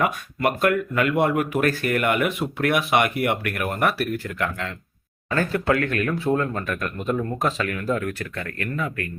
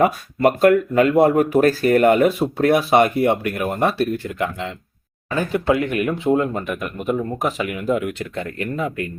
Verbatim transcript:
மக்கள் நல்வாழ்வுத்துறை செயலாளர் சுப்ரியா சாஹி அப்படிங்கிறவங்க தான் தெரிவிச்சிருக்காங்க. அனைத்து பள்ளிகளிலும் சூழல் மன்றங்கள் முதல்வர் மு க ஸ்டாலின் வந்து அறிவிச்சிருக்காரு. என்ன அப்படின்னு